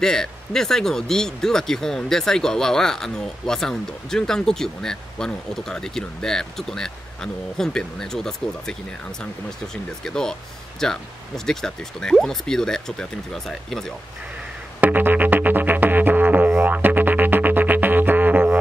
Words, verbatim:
で、で、最後の D、Do は基本音で、最後は和は、あの、和サウンド。循環呼吸もね、和の音からできるんで、ちょっとね、あの、本編のね、上達講座ぜひね、あの、参考にしてほしいんですけど、じゃあ、もしできたっていう人ね、このスピードでちょっとやってみてください。いきますよ。